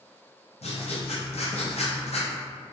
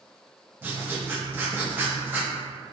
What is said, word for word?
(no speech)